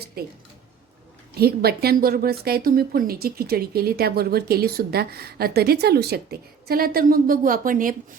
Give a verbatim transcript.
असते. ही बट्ट्यांबरोबरच काय तुम्ही फोडणीची खिचडी केली त्याबरोबर केली सुद्धा तरी चालू शकते. चला तर मग बघू आपण हे